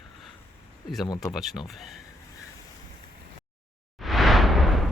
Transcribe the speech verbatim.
i zamontować nowy.